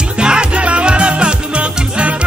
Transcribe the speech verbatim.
(no speech)